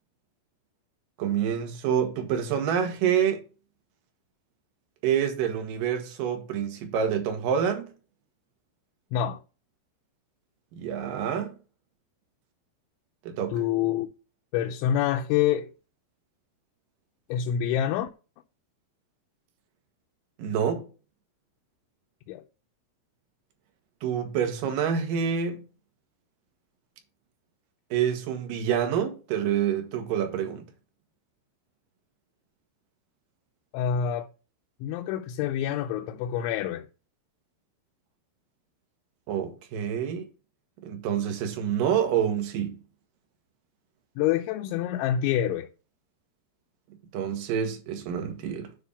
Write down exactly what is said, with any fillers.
Comienzo. Tu personaje es del universo principal de Tom Holland. No. Ya. Te toca. Tu personaje es un villano. No. Ya. Tu personaje es un villano. Te retruco la pregunta. Uh, no creo que sea villano, pero tampoco un héroe. Ok. Entonces, ¿es un no o un sí? Lo dejemos en un antihéroe. Entonces, es un antihéroe.